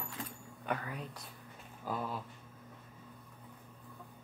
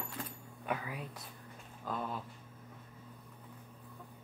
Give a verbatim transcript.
Alright. Uh,